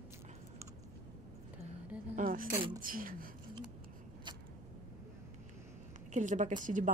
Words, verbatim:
Ah, sente. Aqueles abacaxi de